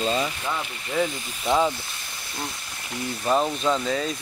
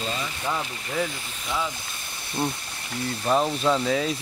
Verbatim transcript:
lá. Cabo velho de cabo. Hum. Que vá os anéis.